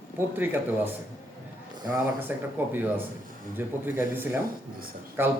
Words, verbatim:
পত্রিকাতেও আছে এবং আমার কাছে একটা কপিও আছে, যে পত্রিকায় দিয়েছিলাম কাল